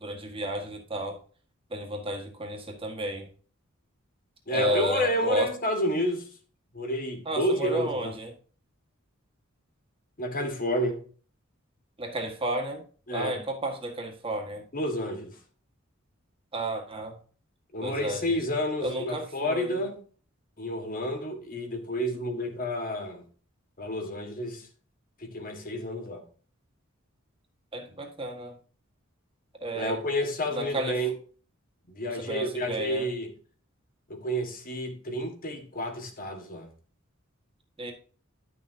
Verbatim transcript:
durante viagens e tal. Tenho vontade de conhecer também. É, eu morei, eu morei nos Estados Unidos. Morei Ah, você doze morou anos lá. onde? Na Califórnia. Na Califórnia? Ah, em É, qual parte da Califórnia? Los Angeles. Ah, ah, Eu Los morei seis Angeles. Eu anos na nunca fui. Flórida, em Orlando, e depois mudei para para Los Angeles. Fiquei mais seis anos lá. É que bacana. É, eu É, conheço os Estados na Unidos Califórnia. bem. Você Viajei, eu conhece bem, né? viajei, eu conheci trinta e quatro estados lá.